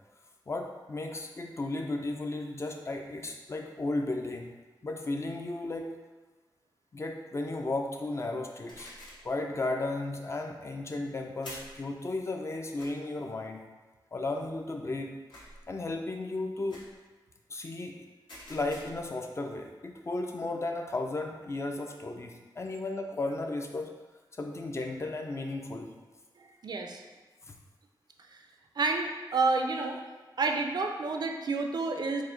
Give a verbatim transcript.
What makes it truly beautiful is just like it's like old building, but feeling you like get when you walk through narrow streets, quiet gardens, and ancient temples. Kyoto is a way slowing your mind, allowing you to breathe, and helping you to see life in a softer way. It holds more than a thousand years of stories, and even the corner whispers something gentle and meaningful. Yes. And uh, you know, I did not know that Kyoto is